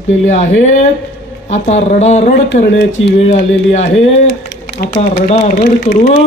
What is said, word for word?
केले आहेत। आता रडारड करण्याची वेळ आलेली आहे। आता रडारड करून